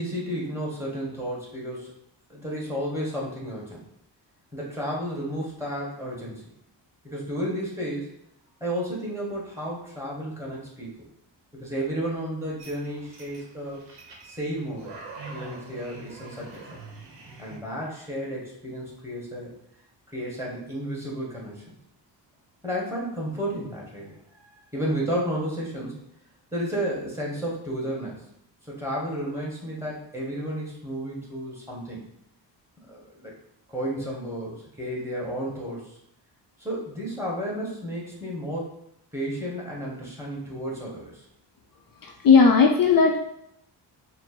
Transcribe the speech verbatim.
Easy to ignore certain thoughts because there is always something urgent. The travel removes that urgency. Because during this phase, I also think about how travel connects people. Because everyone on the journey shares the same moment, even fear isn't such different. And that shared experience creates a creates an invisible connection. And I find comfort in that really. Even without conversations, there is a sense of togetherness. So travel reminds me that everyone is moving through something, uh, like going somewhere, carry their own thoughts. So this awareness makes me more patient and understanding towards others. Yeah, I feel that